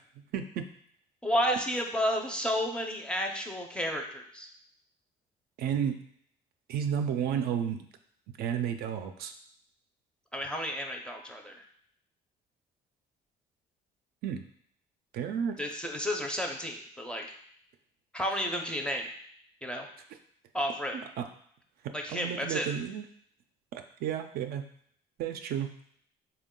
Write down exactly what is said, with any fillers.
Why is he above so many actual characters? And he's number one on anime dogs. I mean, how many anime dogs are there? Hmm. There. This, this is our seventeenth, but like, how many of them can you name? You know, off rip. Uh, like him. That's it. Yeah, yeah, that's true.